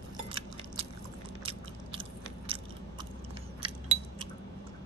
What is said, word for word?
(no speech)